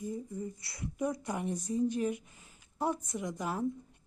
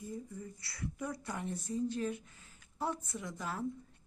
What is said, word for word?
iki, üç, dört tane zincir. Alt sıradan